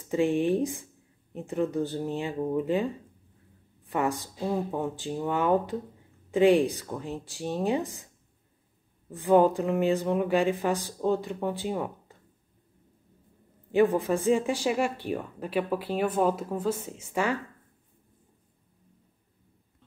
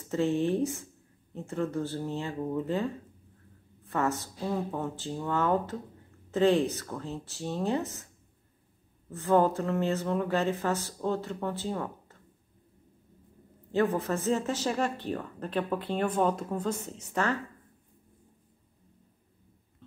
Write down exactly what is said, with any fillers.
três, introduzo minha agulha, faço um pontinho alto, três correntinhas, volto no mesmo lugar e faço outro pontinho alto. Eu vou fazer até chegar aqui, ó. Daqui a pouquinho eu volto com vocês, tá?